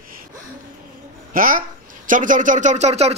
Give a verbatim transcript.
Ha? Cabut, cabut, cabut, cabut, cabut, cabut.